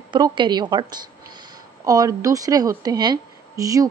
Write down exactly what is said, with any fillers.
Prokaryotes और दूसरे होते हैं यूकैरियोट्स।